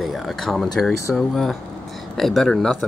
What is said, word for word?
a, a commentary, so uh, hey, better than nothing.